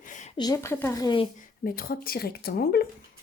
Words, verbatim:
J'ai préparé mes trois petits rectangles.